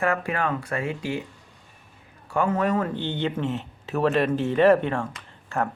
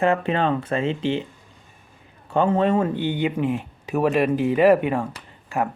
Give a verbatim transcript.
ครับพี่น้องสถิติของหวยหุ้นอียิปต์นี่ถือว่าเดินดีเด้อพี่น้องครับ